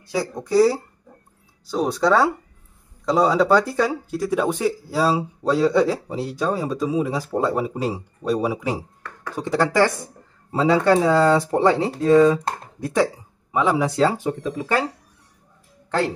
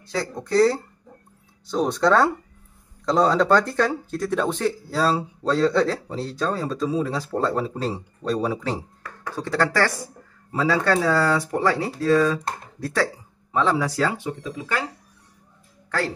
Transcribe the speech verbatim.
Check, okey. So, sekarang kalau anda perhatikan, kita tidak usik yang wire earth ya, warna hijau yang bertemu dengan spotlight warna kuning, wire warna kuning. So, kita akan test. Memandangkan uh, spotlight ni dia detect malam dan siang. So, kita perlukan kain.